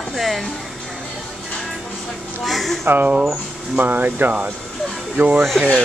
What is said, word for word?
Then. Oh my God, your hair.